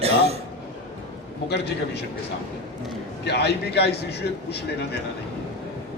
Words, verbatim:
Mukherjee commission के सामने कि आईबी का इस इशू कुछ लेना देना नहीं है।